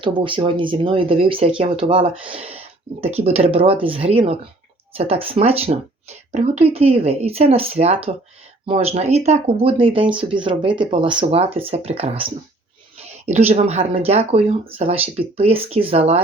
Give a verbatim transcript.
Хто був сьогодні зі мною, дивився, як я готувала такі бутерброди з грінок. Це так смачно. Приготуйте і ви. І це на свято можна. І так у будний день собі зробити, поласувати. Це прекрасно. І дуже вам гарно дякую за ваші підписки, за лайки.